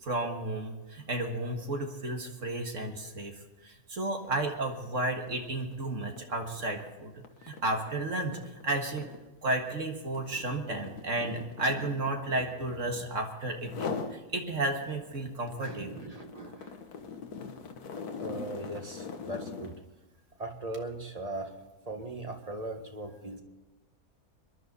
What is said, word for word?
from home, and home food feels fresh and safe. So I avoid eating too much outside food. After lunch, I sit quietly for some time, and I do not like to rush after eating. It helps me feel comfortable. Uh, yes, that's good. After lunch, uh, for me, after lunch, work feels